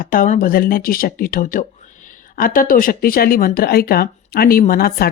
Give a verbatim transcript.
वातावरण बदलण्याची शक्ती ठेवतो. आता तो शक्तिशाली मंत्र ऐका आणि मनात साठ